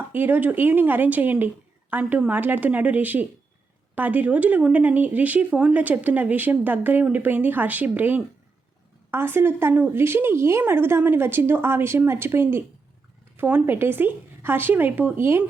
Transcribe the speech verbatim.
ఈరోజు evening arrange చేయండి అంటూ మాట్లాడుతున్నాడు రిషి. పది రోజులు ఉండనని రిషి ఫోన్లో చెప్తున్న విషయం దగ్గరే ఉండిపోయింది హర్షి బ్రెయిన్. అసలు తను రిషిని ఏం అడుగుదామని వచ్చిందో ఆ విషయం మర్చిపోయింది. ఫోన్ పెట్టేసి హర్షి వైపు ఏంటి